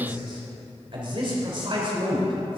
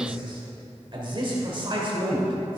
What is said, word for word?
At this precise moment,